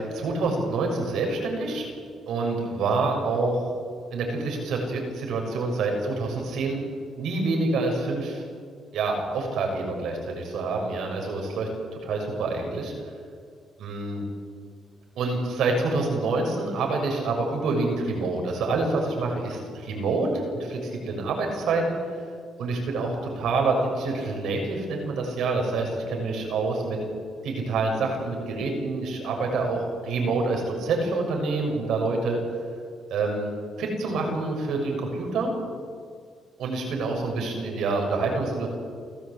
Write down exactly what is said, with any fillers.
zweitausendneunzehn selbstständig und war auch in der glücklichen Situation, seit zweitausendzehn nie weniger als fünf ja, Auftraggeber gleichzeitig zu haben. Ja, also es läuft total super eigentlich. Und seit zweitausendneunzehn arbeite ich aber überwiegend remote. Also alles, was ich mache, ist remote mit flexiblen Arbeitszeiten. Und ich bin auch totaler Digital Native, nennt man das ja. Das heißt, ich kenne mich aus mit digitalen Sachen, mit Geräten. Ich arbeite auch remote als Dozent für Unternehmen, um da Leute ähm, fit zu machen für den Computer. Und ich bin auch so ein bisschen in der Unterhaltungs-